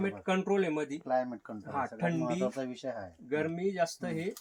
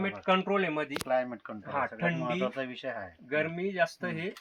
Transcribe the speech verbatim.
Climate control मध्ये climate control हा थंडी महत्त्वाचा विषय आहे. गरमी जास्त हे